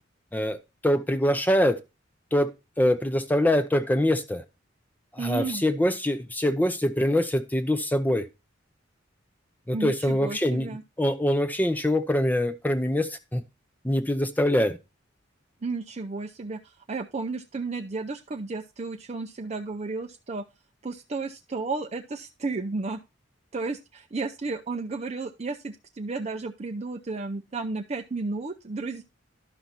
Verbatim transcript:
Э, кто приглашает, тот, э, предоставляет только место, а М. все гости все гости приносят еду с собой. Ну, то есть он Ничего вообще не себе. он он вообще ничего, кроме кроме места не предоставляет. Ничего себе. А я помню, что меня дедушка в детстве учил, он всегда говорил, что пустой стол- это стыдно. То есть, если он говорил, если к тебе даже придут, эм, там на пять минут друзь